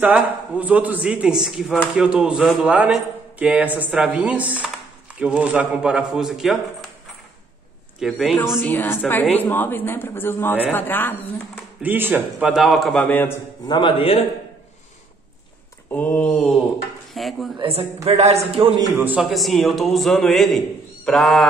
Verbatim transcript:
Tá, os outros itens que, que eu tô usando lá, né? Que é essas travinhas, que eu vou usar com parafuso aqui, ó. Que é bem simples também. Parte dos móveis, né? Pra fazer os móveis é. quadrados, né? Lixa, pra dar o acabamento na madeira. O... Régua. Essa, verdade, esse aqui é o nível, só que assim, eu tô usando ele pra...